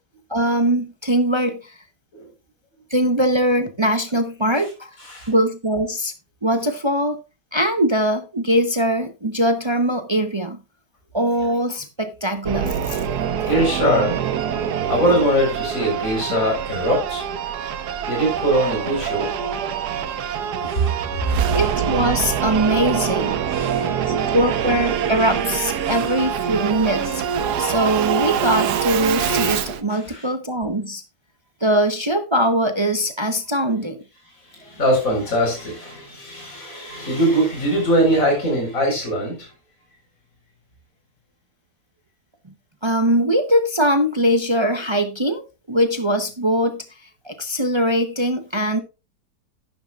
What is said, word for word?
Um, Thingvellir, Thingvellir National Park, Gullfoss Waterfall, and the Geyser Geothermal Area, all spectacular. Geyser. I've always wanted to see a geyser erupt. They did put on a good show. It was amazing. Water erupts every few minutes, so we got to see it multiple times. The sheer power is astounding. That's fantastic. Did you go, did you do any hiking in Iceland? Um, we did some glacier hiking, which was both exhilarating and